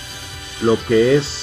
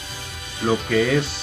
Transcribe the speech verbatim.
lo que es